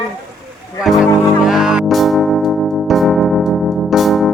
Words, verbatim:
Wasak.